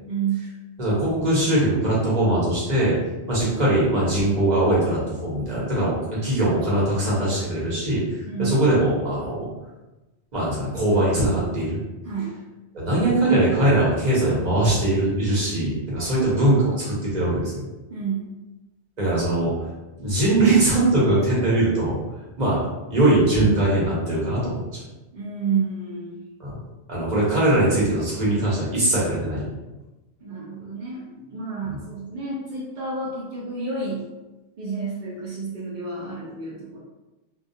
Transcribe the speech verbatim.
その広告収益のプラットフォーマーとして、まあ、しっかり、まあ、人口が多いプラットフォームである。だから、企業もお金をたくさん出してくれるし、でそこでも、あの、まあ、なんですかね、購買につながっている。なんやかんやで彼らは経済を回している、いるし、なんかそういった文化を作っていってるわけですよ。うん。だからその、人類損得の点で見ると、まあ、良い循環になってるかなと思っちゃう。うん。あの、これ彼らについての作りに関しては一切触れてない。なるほどね。まあ、そうですね。ツイッターは結局良いビジネスというかシステムではあるというところ。